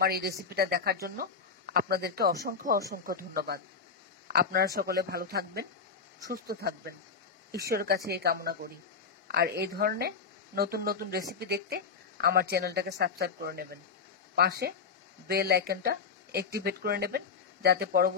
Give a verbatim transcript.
আমার এই রেসিপিটা দেখার জন্য আপনাদেরকে অসংখ্য অসংখ্য ধন্যবাদ। আপনারা সকলে ভালো থাকবেন, সুস্থ থাকবেন, ঈশ্বরের কাছে এই কামনা করি। আর এই ধরনের নতুন নতুন রেসিপি দেখতে আমার চ্যানেলটাকে সাবস্ক্রাইব করে নেবেন, পাশে বেল আইকনটা অ্যাক্টিভেট করে নেবেন যাতে পরবর্তী